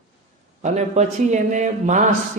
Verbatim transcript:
અને પછી એને માંસ